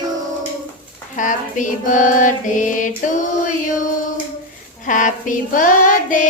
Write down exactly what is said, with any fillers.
Happy birthday to you. Happy birthday.